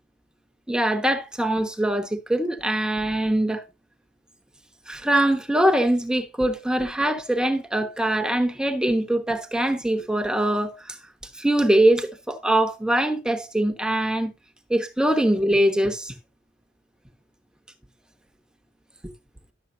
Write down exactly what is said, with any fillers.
Yeah, that sounds logical. And from Florence, we could perhaps rent a car and head into Tuscany for a few days f- of wine tasting and exploring villages.